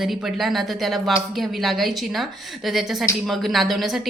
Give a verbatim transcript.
जरी पडला ना तर त्याला वाफ घ्यावी लागायची ना, तर त्याच्यासाठी मग नादवण्यासाठी